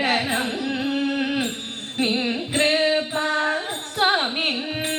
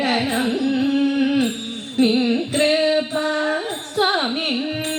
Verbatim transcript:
നിൻ കൃപ സ്വാമി